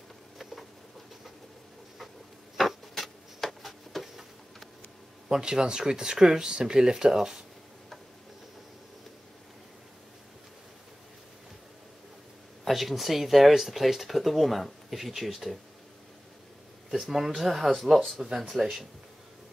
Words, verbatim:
Once you've unscrewed the screws, simply lift it off. As you can see, there is the place to put the wall mount if you choose to. This monitor has lots of ventilation.